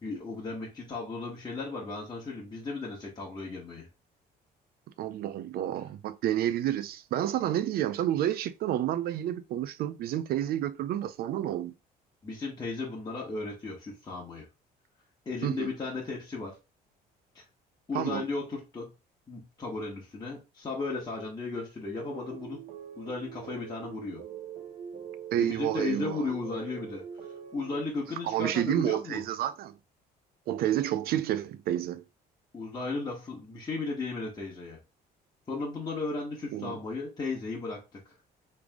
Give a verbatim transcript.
Bir, o demek ki tabloda bir şeyler var. Ben sana söyleyeyim. Biz de mi denesek tabloya girmeyi? Allah Allah. Bak deneyebiliriz. Ben sana ne diyeceğim? Sen uzaya çıktın, onlarla yine bir konuştun. Bizim teyzeyi götürdün de sonra ne oldu? Bizim teyze bunlara öğretiyor süt sağmayı. Elinde bir tane tepsi var. Uzaylı'yı tamam. oturttu taburenin üstüne. Sağ böyle sağacaksın diye gösteriyor. Yapamadım bunu. Uzaylı kafaya bir tane vuruyor. Eyvah, bizim teyze eyvah. vuruyor Uzaylı'ya bir de. Uzaylı gıkını çıkartan... Ama bir şey diyeyim mi? O teyze zaten. O teyze çok çirkef bir teyze. Uzaylı da bir şey bile diyemedi teyzeye. Sonra bunları öğrendi süt sağmayı. Teyzeyi bıraktık.